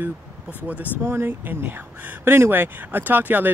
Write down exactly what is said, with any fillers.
before this morning and now. But anyway, I'll talk to y'all later.